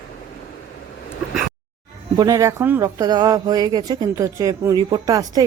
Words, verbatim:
বোনের এখন রক্ত দেওয়া হয়ে গেছে, কিন্তু হচ্ছে রিপোর্টটা আসতে